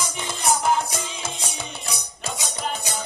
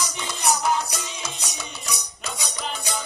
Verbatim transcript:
(no speech)